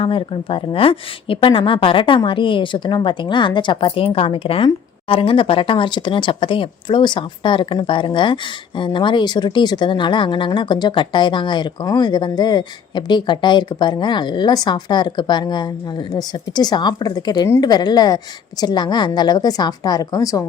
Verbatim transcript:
இருக்குன்னு பாருங்கள். இப்போ நம்ம பரோட்டா மாதிரி சுற்றினோம் பார்த்தீங்களா, அந்த சப்பாத்தியும் காமிக்கிறேன் பாருங்கள். இந்த பரோட்டா மாதிரி சுற்றின சப்பாத்தி எவ்வளோ சாஃப்டாக இருக்குன்னு பாருங்கள். இந்த மாதிரி சுருட்டி சுற்றுறதுனால அங்கனங்கன்னா கொஞ்சம் கட்டாயி தாங்க இருக்கும். இது வந்து எப்படி கட்டாயிருக்கு பாருங்கள், நல்லா சாஃப்டாக இருக்குது பாருங்கள். பிச்சு சாப்பிட்றதுக்கு ரெண்டு விரலில் பிச்சிடலாங்க, அந்த அளவுக்கு சாஃப்டாக இருக்கும். ஸோ